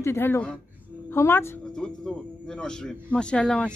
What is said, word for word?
جد حلو. How much? اثنين وعشرين. ما شاء الله ما شاء الله.